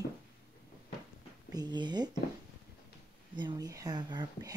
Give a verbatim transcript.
be it. Then we have our